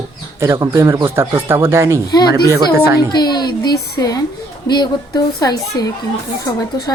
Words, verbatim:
এরকম প্রেমের প্রস্তাব প্রস্তাবও দেয়নি, মানে বিয়ে করতে চায়নি? দিচ্ছে, বিয়ে করতেও চাইছে, কিন্তু সবাই তো